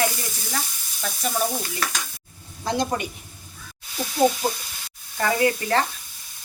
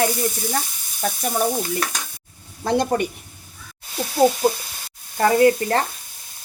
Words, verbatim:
അരിഞ്ഞ് വെച്ചിരുന്ന പച്ചമുളക്, ഉള്ളി, മഞ്ഞൾപ്പൊടി, ഉപ്പ് ഉപ്പ് കറിവേപ്പില,